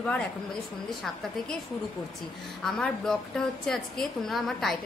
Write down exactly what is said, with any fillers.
এবার এখন বাজে সন্ধ্যে সাতটা থেকে শুরু করছি আমার ব্লগটা হচ্ছে আজকে তোমরা আমার টাইটেল